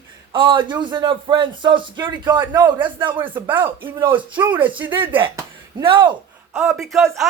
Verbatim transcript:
uh, using her friend's social security card. No, that's not what it's about, even though it's true that she did that. No, uh, because I